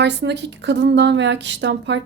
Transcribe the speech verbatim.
Karşısındaki kadından veya kişiden farklı